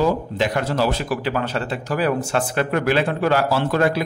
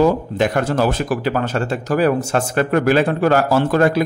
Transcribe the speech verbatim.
দেখার জন্য অবশ্যই কবিটি বানার সাথে থাকতে হবে এবং সাবস্ক্রাইব করে বেল আইকনটি অন করে রাখলে